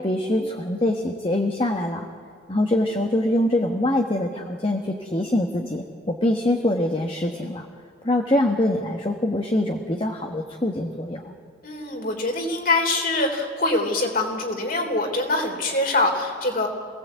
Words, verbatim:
必须从这些结余下来了，然后这个时候就是用这种外界的条件去提醒自己，我必须做这件事情了。不知道这样对你来说会不会是一种比较好的促进作用？嗯，我觉得应该是会有一些帮助的，因为我真的很缺少这个